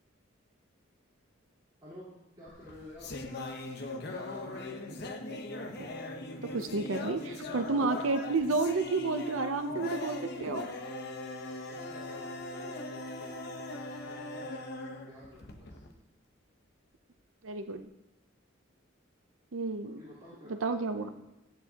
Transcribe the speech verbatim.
तो कुछ नहीं कर रही, पर तुम आके इतनी जोर से क्यों बोलते हो? आराम से बोल सकते हो। Very good. हम्म बताओ क्या हुआ?